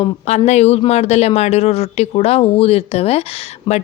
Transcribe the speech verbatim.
ಅನ್ನ ಯೂಸ್ ಮಾಡ್ದಲ್ಲೇ ಮಾಡಿರೋ ರೊಟ್ಟಿ ಕೂಡ ಊದಿರ್ತವೆ. ಬಟ್